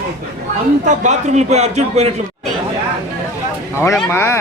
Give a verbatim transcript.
అంతా బాత్రూమ్ పోయి అర్జున్ పోయినట్లు అవునమ్మా.